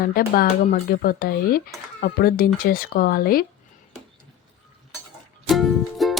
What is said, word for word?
అంటే బాగా మగ్గిపోతాయి. అప్పుడు దించేసుకోవాలి.